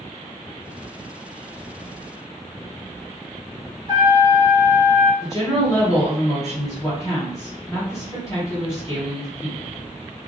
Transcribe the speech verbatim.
The general level of emotion is what counts, not the spectacular scaling of feet.